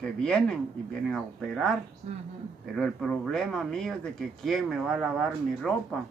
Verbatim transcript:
que vienen y vienen a operar. Uh-huh. Pero el problema mío es de que quién me va a lavar mi ropa.